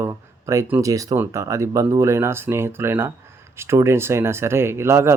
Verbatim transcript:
ప్రయత్నం చేస్తూ ఉంటారు. అది బంధువులైనా, స్నేహితులైనా, స్టూడెంట్స్ అయినా సరే ఇలాగా